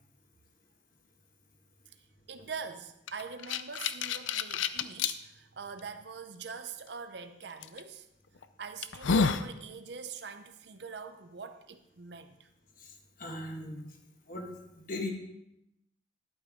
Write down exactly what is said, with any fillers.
It does. I remember seeing a play piece uh, that was just a red canvas. I stood there for ages trying to figure out what it meant. And what did